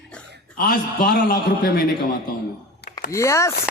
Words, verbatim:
आज बारह लाख रुपए महीने कमाता हूं मैं। यस।